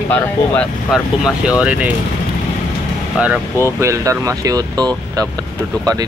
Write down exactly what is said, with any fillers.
Karbu, karbu masih ori nih. Karbu filter masih utuh, dapat dudukan